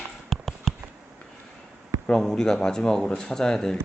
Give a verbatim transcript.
그럼 우리가 마지막으로 찾아야 될